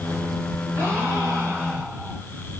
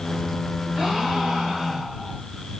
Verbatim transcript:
(no speech)